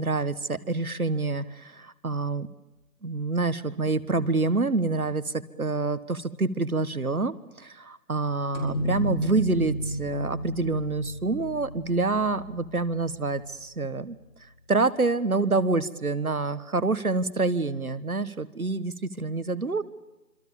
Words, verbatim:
нравится решение, а, знаешь, вот моей проблемы, мне нравится э, то, что ты предложила, а, прямо выделить э, определенную сумму для, вот прямо назвать, э, траты на удовольствие, на хорошее настроение, знаешь, вот, и действительно не задумываться